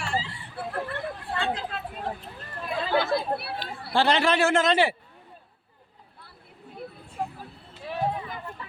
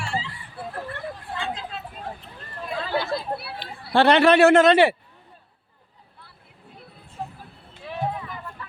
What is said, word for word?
రండి రండి ఉన్నా రండి